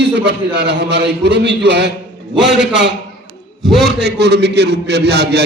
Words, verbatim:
से बढ़ते जा रहा है। हमारा इकोनॉमी जो है वर्ल्ड का फोर्थ इकोनॉमी के रूप में भी आ गया।